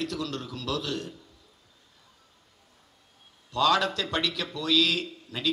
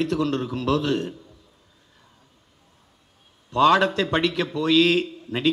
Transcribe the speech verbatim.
படித்து கொண்டிருக்கும் போது பாடத்தை படிக்க போய் நடி